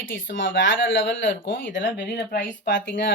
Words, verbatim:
சும்மா வேற லெவல்ல இருக்கும். இதெல்லாம் வெளியில பிரைஸ் பாத்தீங்க